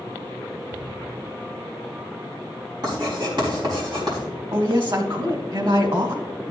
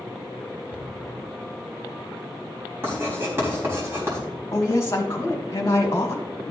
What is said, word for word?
Oh, yes, I could, and I ought.